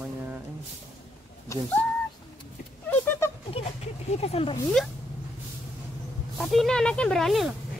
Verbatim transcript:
Namanya ini James. Itu tuh kita kita samperin yuk. Tapi ini anaknya berani loh.